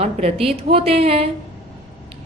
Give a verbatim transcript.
प्रतीत होते हैं।